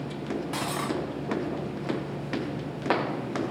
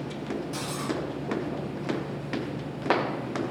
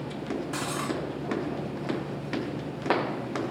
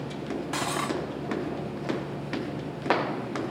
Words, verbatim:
(no speech)